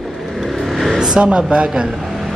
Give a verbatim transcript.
Sama bagal.